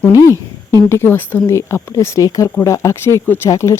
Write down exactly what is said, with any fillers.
తీసుకుని ఇంటికి వస్తుంది. అప్పుడే శ్రీకర్ కూడా అక్షయ్కు చాక్లెట్